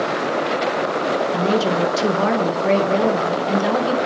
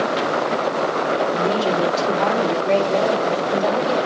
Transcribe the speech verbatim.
The Legion hit too hard on the Great Roller and argued